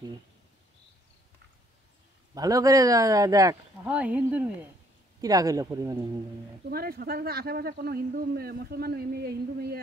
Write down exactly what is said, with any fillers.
ভালো করে দেখ। হ্যাঁ হিন্দুর মেয়ে। কি রাখলো পরিমাণে হিন্দু মেয়ে? তোমার এই আশেপাশে কোনো হিন্দু মুসলমান মেয়ে হিন্দু মেয়ে